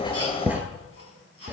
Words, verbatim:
(no speech)